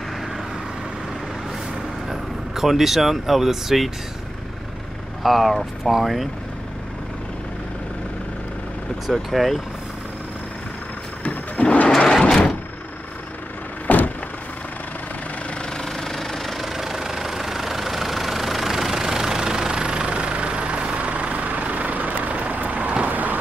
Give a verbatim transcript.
Condition of the street are fine. Looks okay.